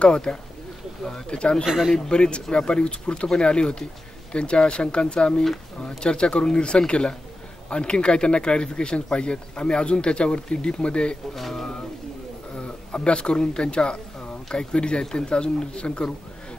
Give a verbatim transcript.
होत्या त्याच्या अनुषंगाने बरेच व्यापारी उत्स्फूर्तपणे आले होते। त्यांच्या शंकांचा आम्ही चर्चा करून निरसन केला। आणखीन काय त्यांना क्लॅरिफिकेशन्स पाहिजेत, आम्ही अजून त्याच्यावरती डीपमध्ये अभ्यास करून त्यांच्या काही क्वेरीज आहेत त्यांचा अजून निरसन करू।